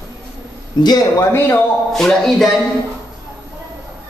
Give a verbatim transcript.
Je, waamini ula idhan